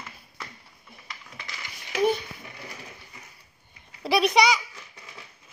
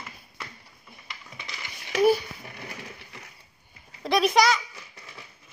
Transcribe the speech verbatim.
Ini udah bisa.